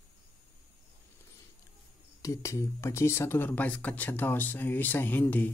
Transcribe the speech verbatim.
तिथि पच्चीस सात दो हजार बाईस कक्षा दस विषय हिंदी।